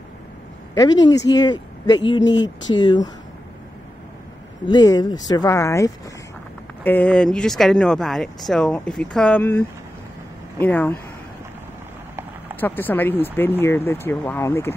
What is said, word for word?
Everything is here that you need to live, survive, and you just got to know about it. So if you come, you know, talk to somebody who's been here, lived here a while, and they can